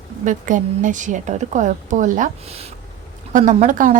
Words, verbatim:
വെക്കുക തന്നെ ചെയ്യാം കേട്ടോ, ഒരു കുഴപ്പമില്ല. അപ്പം നമ്മൾ കാണാൻ